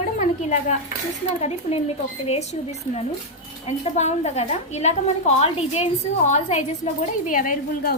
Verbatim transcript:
కూడా మనకి ఇలాగా చూస్తున్నారు కదా. ఇప్పుడు నేను మీకు ఒకటి వేసి చూపిస్తున్నాను, ఎంత బాగుందో కదా. ఇలాగ మనకు ఆల్ డిజైన్స్ ఆల్ సైజెస్లో కూడా ఇవి అవైలబుల్గా